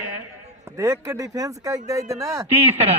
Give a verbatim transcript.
देख के डिफेंस का दे देना। तीसरा